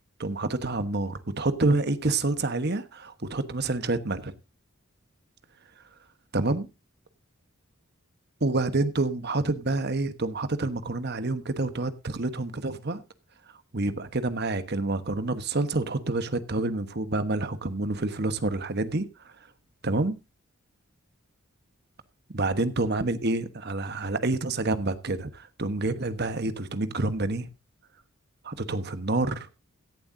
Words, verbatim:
تقوم حاططها على النار وتحط بقى ايه كيس صلصة عليها، وتحط مثلا شوية ملح. تمام. وبعدين تقوم حاطط بقى ايه، تقوم حاطط المكرونة عليهم كده وتقعد تخلطهم كده في بعض. ويبقى كده معاك المكرونة بالصلصة، وتحط بقى شوية توابل من فوق بقى، ملح وكمون وفلفل اسمر والحاجات دي. تمام. بعدين تقوم عامل ايه على على اي طاسة جنبك كده، تقوم جايب لك بقى ايه تلتمية جرام بانيه، حاططهم في النار.